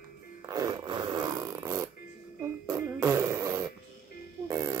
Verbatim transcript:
Oh,